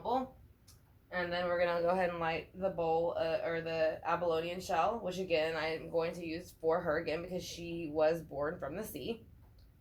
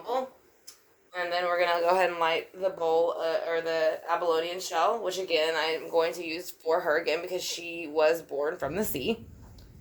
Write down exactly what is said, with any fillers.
And then we're going to go ahead and light the bowl, uh, or the abalone shell, which again, I'm going to use for her again because she was born from the sea.